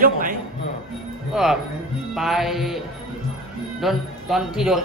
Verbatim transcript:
ยกไหนก็ไปโดนตอนที่โดน